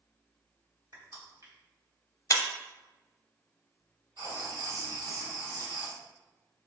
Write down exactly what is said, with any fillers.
(no speech)